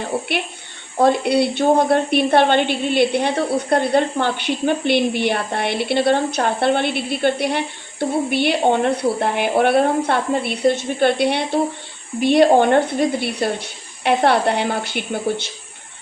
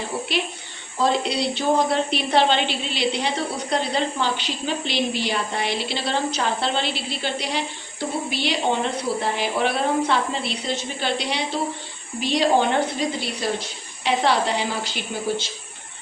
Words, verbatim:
Okay. और जो अगर तीन साल वाली डिग्री लेते हैं तो उसका रिज़ल्ट मार्कशीट में प्लेन बीए आता है, लेकिन अगर हम चार साल वाली डिग्री करते हैं तो वो बीए ऑनर्स होता है। और अगर हम साथ में रिसर्च भी करते हैं तो बीए ऑनर्स विद रिसर्च ऐसा आता है मार्कशीट में कुछ।